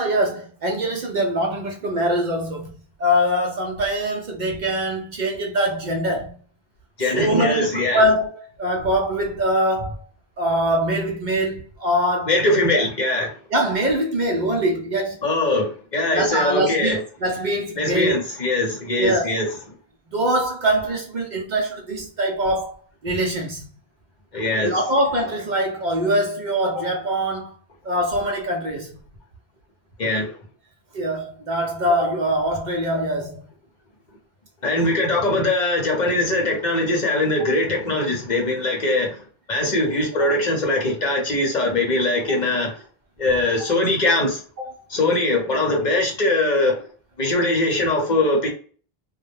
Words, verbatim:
Yes, young generation they're not interested to marriage also. Uh, sometimes they can change the gender. So many Yes, yeah. people uh, go up with uh, uh, male with male or Male to female, yeah. yeah, male with male only. Yes, Oh, yeah, yeah, it's uh, uh, okay. lesbians, lesbians, gay. Lesbians, yes, yes, Yes, yes. those countries will interest to this type of relations. A lot Yes, of countries like uh, U S or Japan, uh, so many countries. yeah. Yeah, that's the uh, Australia. Yes, And we can talk about the Japanese uh, technologies having the great technologies. They've been like a massive, huge productions like Hitachi's or maybe like in uh, uh, Sony cams. Sony, one of the best uh, visualization of uh,